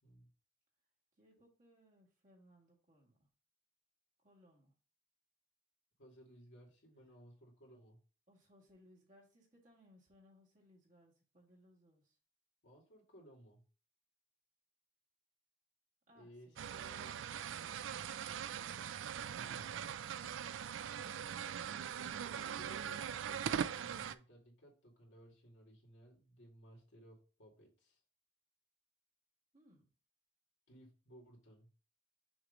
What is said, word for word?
Yo digo que Fernando Colma, Colomo. José Luis García, bueno, vamos por Colomo. O José Luis García, es que también me suena José Luis García. ¿Cuál de los dos? Vamos por Colomo. Ah, sí. Metallica tocan la versión original de Master of Puppets. Hmm. Cliff Burton.